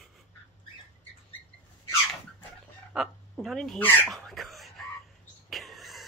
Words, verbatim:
Oh, not in here. Oh my god.